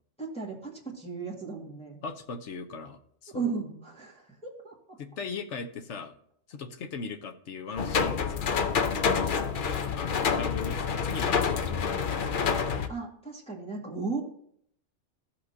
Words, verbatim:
だってあれパチパチ言うやつだもんね。パチパチ言うから、そう。うん。絶対家帰ってさ、ちょっとつけてみるかっていうワンシーンです。あ、確かになんか、お